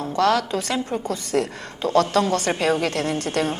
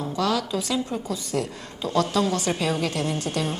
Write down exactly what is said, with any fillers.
또 샘플 코스, 또 어떤 것을 배우게 되는지 등을